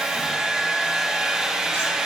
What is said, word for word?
(no speech)